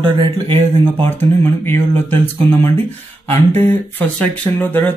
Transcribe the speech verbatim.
రేట్లు ఏ విధంగా పారుతున్నాయి మనం ఈ వీడియోలో తెలుసుకుందామండి. అంటే ఫస్ట్ సెక్షన్ లో ధర